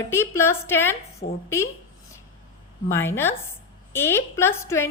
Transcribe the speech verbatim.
thirty plus ten, forty minus eight plus twenty.